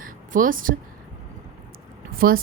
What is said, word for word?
first first